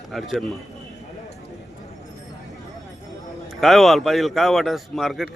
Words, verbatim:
अडचण मग काय व्हायला पाहिजे, काय वाटत मार्केट